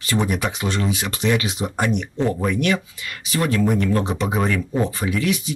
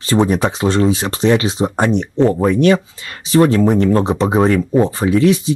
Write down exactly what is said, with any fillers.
сегодня так сложились обстоятельства, а не о войне. Сегодня мы немного поговорим о фалеристике.